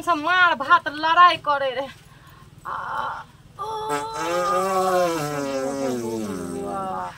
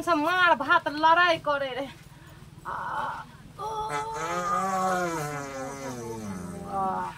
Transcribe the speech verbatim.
सब मार भात लड़ाई करे रे आ